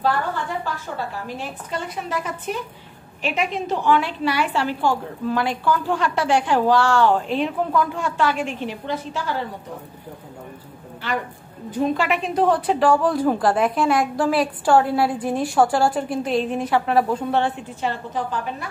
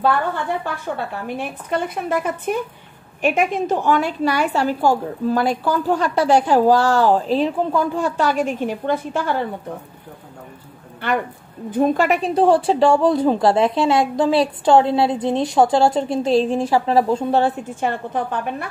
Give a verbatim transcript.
বারো হাজার পাঁচশো টাকা। আমি নেক্সট কালেকশন দেখাচ্ছি, এটা কিন্তু অনেক নাইস। আমি মানে কণ্ঠহারটা দেখায়, ওয়াও এইরকম কণ্ঠহার তো আগে দেখিনি, পুরো সীতাহারের মতো। আর ঝুমকাটা কিন্তু হচ্ছে ডবল ঝুমকা, দেখেন একদমই এক্সট্রাঅর্ডিনারি জিনিস। সচরাচর কিন্তু এই জিনিস আপনারা বসুন্ধরা সিটি ছাড়া কোথাও পাবেন না।